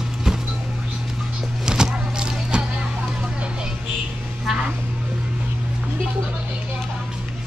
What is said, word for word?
Ha? Hindi ko